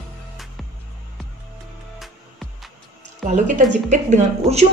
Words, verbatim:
Lalu kita jepit dengan ujung